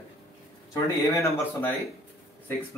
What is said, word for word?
చూడండి ఏమేమి నంబర్స్ ఉన్నాయి. సిక్స్